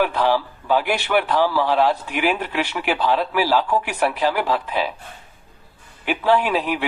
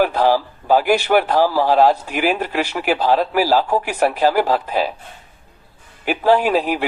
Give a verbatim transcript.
धाम बागेश्वर धाम महाराज धीरेन्द्र कृष्ण के भारत में लाखों की संख्या में भक्त हैं। इतना ही नहीं